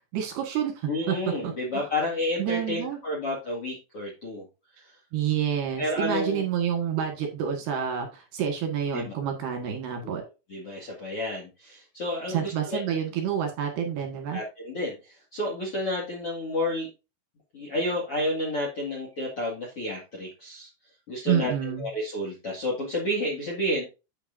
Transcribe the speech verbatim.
Diskusyon. Mm, 'di ba parang i-entertain ka Ganda. for about a week or two. Yes, Pero anong imaginin mo yung budget doon sa session na 'Di yun ba? kung magkano inabot. 'Di ba isa pa yan. So ang Saan ba gusto na saan ba yun kinuha, sa'tin din, 'di ba? Sa'tin din. So gusto natin ng more ayaw ayaw na natin ng tinatawag na theatrics. Gusto natin mga Mm. resulta. So 'pag sabihin ibig sabihin